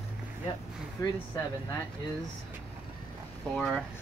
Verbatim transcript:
Yep, from three to seven. That is for